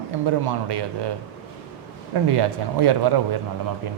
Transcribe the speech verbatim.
எம்பெருமானுடையது ரெண்டு வியாக்கியானம், உயர் வர உயர் நலம் அப்படின்னு.